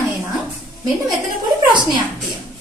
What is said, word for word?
එහෙනම් මෙන්න මෙතන පොඩි ප්‍රශ්නයක් තියෙනවා.